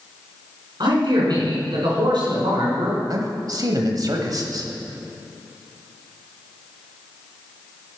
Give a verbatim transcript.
I fear me that the horse in the barn broke. I've seen it in circuses.